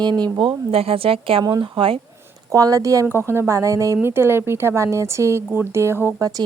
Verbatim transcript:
নিয়ে নিব, দেখা যাক কেমন হয়। কলা দিয়ে আমি কখনো বানাই না, এমনি তেলের পিঠা বানিয়েছি, গুড় দিয়ে হোক বা